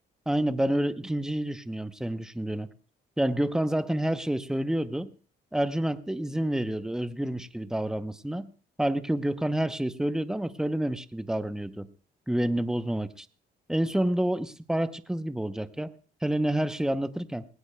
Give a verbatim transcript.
Aynen, ben öyle ikinciyi düşünüyorum, senin düşündüğünü. Yani Gökhan zaten her şeyi söylüyordu. Ercüment de izin veriyordu özgürmüş gibi davranmasına. Halbuki o Gökhan her şeyi söylüyordu ama söylememiş gibi davranıyordu. Güvenini bozmamak için. En sonunda o istihbaratçı kız gibi olacak ya. Helen'e her şeyi anlatırken